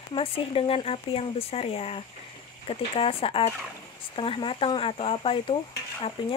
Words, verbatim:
masih dengan api yang besar ya. Ketika saat setengah matang atau apa itu apinya